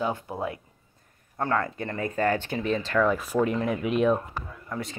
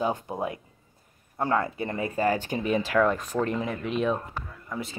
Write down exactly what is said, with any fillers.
stuff, but like, I'm not gonna make that. It's gonna be an entire like forty minute video. I'm just gonna